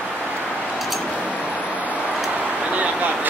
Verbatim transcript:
Ini yang